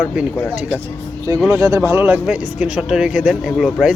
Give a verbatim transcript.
Pin করা, ঠিক আছে। তো এগুলো যাদের ভালো লাগবে স্ক্রিনশটটা রেখে দেন, এগুলো প্রাইস